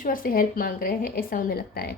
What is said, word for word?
ईश्वर से हेल्प मांग रहे हैं, ऐसा उन्हें लगता है।